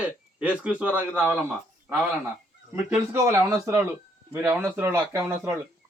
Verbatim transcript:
యేసుక్రీస్తు వారి దగ్గర రావాలమ్మా, రావాలన్నా. మీరు తెలుసుకోవాలి ఎవరొస్తున్న వాళ్ళు, మీరు ఎవరొస్తున్న వాళ్ళు, అక్క ఎవరొస్తున్న వాళ్ళు